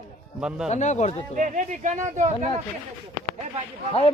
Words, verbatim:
बंदर कन्या करतो तो रेडी कना दो